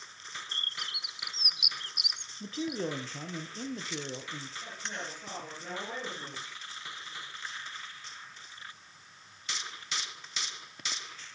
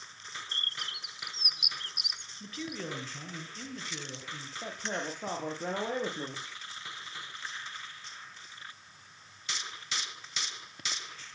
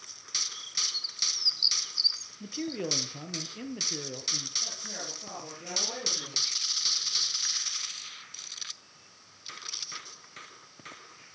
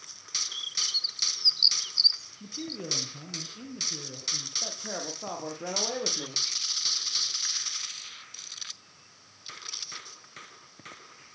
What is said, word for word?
Material income and immaterial income. That terrible cobweb ran away with me.